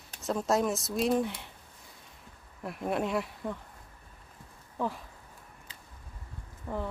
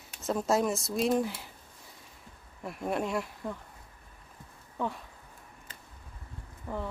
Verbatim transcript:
sometimes wind. Ha, tengok ni ha. Oh. Oh. Oh.